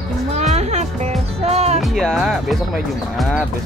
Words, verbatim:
Jumat besok. Iya, besok main Jumat. Besok